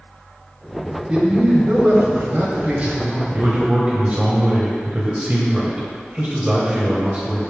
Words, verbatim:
You, you know that, that makes sense. You're working its own way because it seems right, just as I feel I must work.